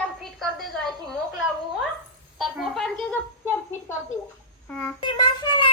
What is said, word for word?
કેમ ફિટ કરી દેજો અહીંથી મોકલાવું હો તાર પપ્પાને કેજો કેમ ફિટ કરી દે હા